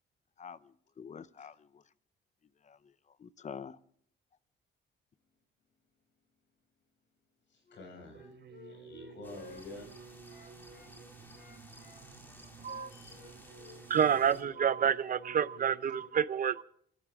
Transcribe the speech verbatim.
Hollywood, West Hollywood. Be down there all the time. Kind of. You quiet, yeah. Con, I just got back in my truck. Got to do this paperwork.